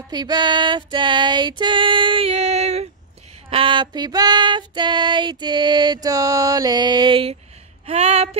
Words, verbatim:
Happy birthday to you. Happy birthday, dear Dolly. Happy